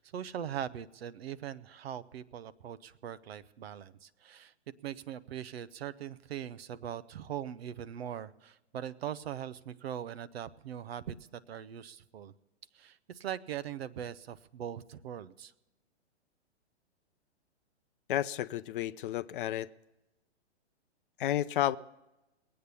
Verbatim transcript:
social habits, and even how people approach work life balance. It makes me appreciate certain things about home even more, but it also helps me grow and adapt new habits that are useful. It's like getting the best of both worlds. That's a good way to look at it. Any travel